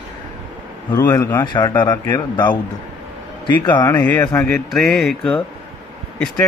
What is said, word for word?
रूहेल खां छा टारा केर दाऊद। ठीक है। हाँ ये असांखे टे एक स्टेट